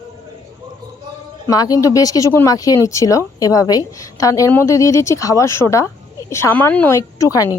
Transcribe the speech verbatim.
মা কিন্তু বেশ কিছুক্ষণ মাখিয়ে নিচ্ছিল এভাবেই। তার এর মধ্যে দিয়ে দিচ্ছি খাবার সোডা, সামান্য একটুখানি,